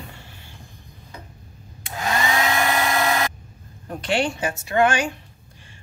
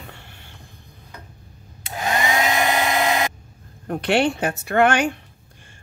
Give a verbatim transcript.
Okay, that's dry.